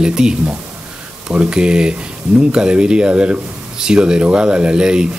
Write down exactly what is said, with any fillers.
atletismo, porque nunca debería haber sido derogada la ley